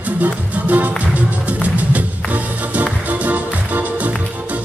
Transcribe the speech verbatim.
(no speech)